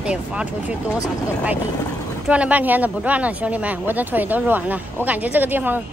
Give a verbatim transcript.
得发出去多少这个快递？转了半天都不转了，兄弟们，我的腿都软了。我感觉这个地方